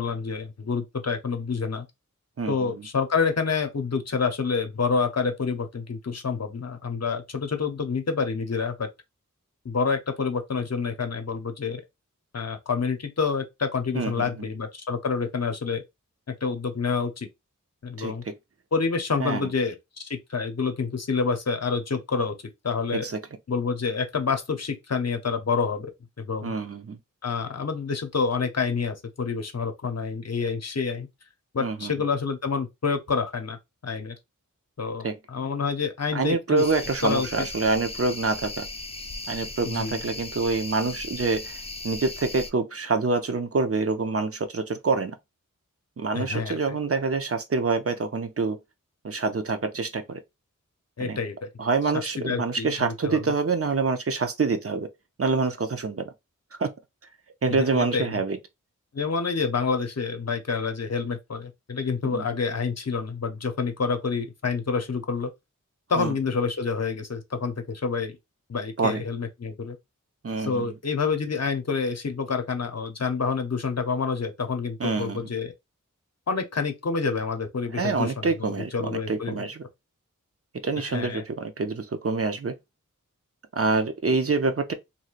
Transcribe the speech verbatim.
বললাম যে গুরুত্বটা এখনো বুঝে না। হুম, তো হুম, হুম। সরকারের এখানে উদ্যোগ ছাড়া আসলে বড় আকারে পরিবর্তন কিন্তু সম্ভব না। আমরা ছোট, ছোট উদ্যোগ নিতে পারি নিজেরা বাট বড় একটা পরিবর্তনের জন্য এখানে বলব যে আ কমিউনিটি তো একটা হুম, কন্ট্রিবিউশন হুম, হুম। লাগবেই। বাট সরকারের এখানে আসলে একটা উদ্যোগ নেওয়া উচিত। এবং ঠিক, ঠিক। পরিবেশ সংক্রান্ত হ্যাঁ, যে শিক্ষা এগুলো কিন্তু সিলেবাসে আরো যোগ করা উচিত। তাহলে এক্সাক্টলি। বলব যে একটা বাস্তব শিক্ষা নিয়ে তারা বড় হবে এবং হুম, হুম, হুম। আ আমাদের দেশে তো অনেক আইনই আছে। পরিবেশ সংরক্ষণ আইন, এই আইন, সেই আইন। বাট হুম, হুম, হুম। সেগুলো আসলে তেমন প্রয়োগ করা হয় না আইনের। তো ঠিক। আমার মনে হয় যে আইনটা আইনের একটু প্রয়োগও একটা করা সমস্যা উচিত। আসলে আইনের প্রয়োগ না থাকা। আইনের প্রয়োগ না জি। থাকলে কিন্তু ওই মানুষ যে নিজের থেকে খুব সাধু আচরণ করবে এরকম মানুষ সচরাচর করে না। মানুষ হ্যাঁ, হচ্ছে রাইট। যখন দেখা যায় শাস্তির ভয় পায় তখন একটু সাধু থাকার চেষ্টা করে। মানে এটাই, এটাই। হয় মানুষ শাস্তিটা আরকি মানুষকে স্বার্থ দিতে দিতে হবে। হবে, না হলে মানুষকে শাস্তি দিতে হবে। নাহলে মানুষ কথা শুনবে না। এটা হচ্ছে মানুষের এটাই। হ্যাবিট। যেমন এই যে বাংলাদেশে বাইকাররা যে হেলমেট পরে, এটা কিন্তু হুম, আগে আইন ছিল না। বাট যখনই কড়াকড়ি ফাইন করা শুরু করল, তখন হুম, কিন্তু সবাই সোজা হয়ে গেছে। তখন থেকে সবাই বাইকে পরে। হেলমেট নিয়ে ঘুরে। হুম, সো হুম, এইভাবে যদি আইন করে শিল্প কারখানা ও যানবাহনের দূষণটা কমানো যায়, তখন কিন্তু হুম, বলব হুম। যে অনেকখানি কমে যাবে আমাদের হ্যাঁ, পরিবেশের দূষণ অনেকটাই এবং কমে আসবে, জলবায়ুর অনেকটাই কমে আসবে। পরিবর্তন। এটা নিঃসন্দেহে হ্যাঁ, সত্যি অনেকটাই দ্রুত কমে আসবে। আর এই যে ব্যাপারটা